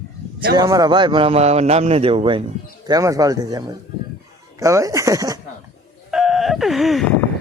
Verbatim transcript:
છે અમારા ભાઈ પણ આમાં નામ નહીં દેવું ભાઈનું. ફેમસ પાર્ટી છે એમ કા ભાઈ.